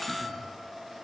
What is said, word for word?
(no speech)